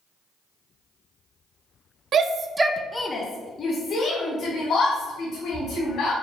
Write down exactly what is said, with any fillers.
Mister Penis, you seem to be lost between two mountains.